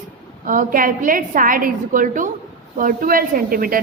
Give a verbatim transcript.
Uh, calculate side is equal to uh, twelve centimeter.